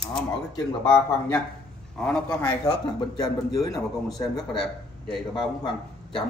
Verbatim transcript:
Đó, mỗi cái chân là ba phân nha. Đó, nó có hai khớp nè, bên trên bên dưới nè bà con mình xem rất là đẹp. Vậy là ba bốn phân. Chậm